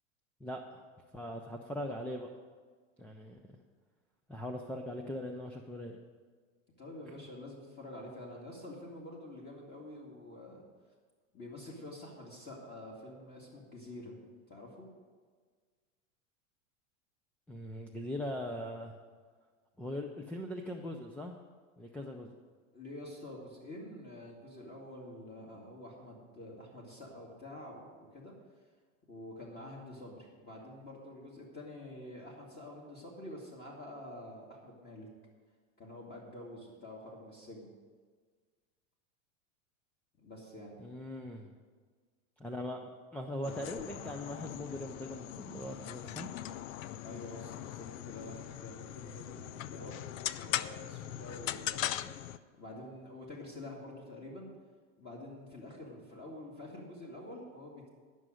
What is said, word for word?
لا، فهتفرج عليه بقى يعني. هحاول اتفرج عليه كده لان هو شكله رايق. طيب يا باشا، لازم تتفرج عليه فعلا. يصل الفيلم برضو اللي جامد قوي وبيمثل فيه اصلا احمد السقا، فيلم اسمه الجزيرة، تعرفه؟ أمم، جزيرة. هو الفيلم ده ليه كام جزء صح؟ ليه كذا جزء. ليه يصل جزئين. آه، الجزء الاول آه، هو احمد احمد السقا وبتاع وكده، وكان معاه هند صبري. وبعدين برضو الجزء التاني احمد سقا وهند صبري، بس معاه بقى احمد مالك. كان هو بقى اتجوز وبتاع وخرج من السجن. بس يعني. امم انا ما, ما هو تقريبا بيحكي عن واحد مجرم تاجر مخدرات كده صح؟ ايوه بس بالظبط كده، كان بيخطط واسمه ده و- وبعدين هو تاجر سلاح برضه تقريبا. وبعدين في الاخر، في الاول في اخر الجزء الاول هو